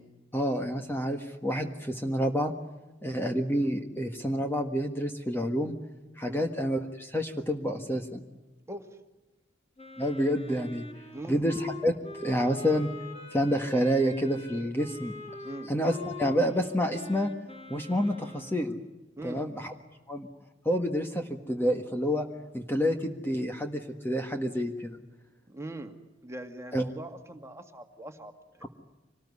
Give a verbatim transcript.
آه، يعني مثلًا عارف واحد في سنة رابعة آآ قريبي آآ في سنة رابعة بيدرس في العلوم حاجات أنا ما بادرسهاش في طِب أساسًا. أوف! لأ بجد يعني إمم. بيدرس حاجات يعني مثلًا في عندك خلايا كده في الجسم إمم. أنا أصلًا يعني ب باسمع اسمها ومش مهم التفاصيل إمم. تمام، حتى مش مهم، هو بيدرسها في ابتدائي، فاللي هو أنت ليه تدّي حد في ابتدائي حاجة زي كده؟ إمم، يعني يعني الموضوع أصلًا بقى أصعب وأصعب.